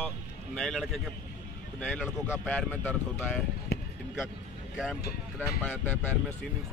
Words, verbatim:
नए लड़के के नए लड़कों का पैर में दर्द होता है, इनका क्रैम्प क्रैम्प आ जाता है पैर में, सीन